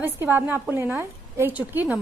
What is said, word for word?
अब इसके बाद में आपको लेना है एक चुटकी नमक।